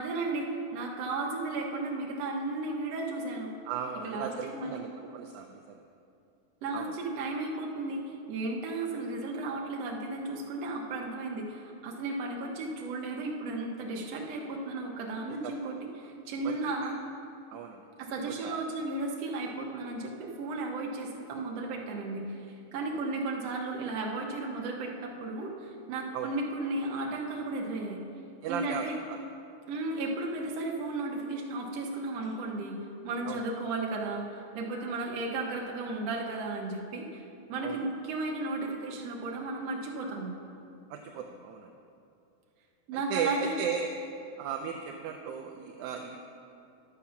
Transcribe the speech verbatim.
అదేనండి. నాకు కావాల్సింది లేకుండా మిగతా అన్ని వీడియోలు చూసాను. ఆ! ఇక ఇలా లాస్ట్‌కి మళ్ళీ జరుగుతుందండి కొన్ని కొన్ని సార్లు నిజంగా. అవును. లాస్ట్‌కి టైం అయిపోతుంది. ఏంటా అసలు రిజల్ట్ రావట్లేదు అది ఇది అని చూసుకుంటే అప్పుడు అర్థమైంది. అసలు నేను పనికొచ్చేది చూడలేదు. ఇప్పుడు ఎంత డిస్ట్రాక్ట్ అయిపోతున్నానో ఒకదాని నుంచి నిజం. ఇంకోటి చిన్న మంచి అవును. ఆ సజెషన్‌లో నిజంగా. వచ్చిన వీడియోస్‌కి ఇలా అయిపోతున్నానని చెప్పి ఫోన్ అవాయిడ్ చేసేస్తా మొదలుపెట్టానండి. కానీ కొన్ని కొన్ని సార్లు ఇలా అవాయిడ్ చేయడం మొదలుపెట్టినప్పుడు నాకు అవును. కొన్ని కొన్ని ఆటంకాలు కూడా ఎదురయ్యాయి. ఎలాంటి ఏంటంటే ఆటంకాలు? హ్మ్. ఎప్పుడు ప్రతిసారి ఫోన్ నోటిఫికేషన్ ఆఫ్ చేసుకున్నామనుకోండి, మనం అవును. చదువుకోవాలి కదా! లేకపోతే మనం ఏకాగ్రతగా ఉండాలి కదా! అని చెప్పి మనకి అవును. ముఖ్యమైన నోటిఫికేషన్‌లు కూడా మనం మర్చిపోతాము. మర్చిపోతాం. అవునండి. అయితే నాకలాగే అయితే ఆహ్, మీరు చెప్పినట్టు ఈ ఆహ్,